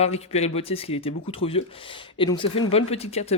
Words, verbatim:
récupérer le boîtier parce qu'il était beaucoup trop vieux. Et donc ça fait une bonne petite carte